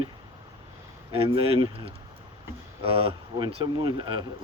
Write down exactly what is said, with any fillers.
and then uh, when someone uh,